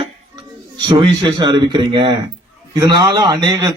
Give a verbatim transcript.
சுவிசேஷம் அறிவிக்கிறீங்க, இதனால அநேக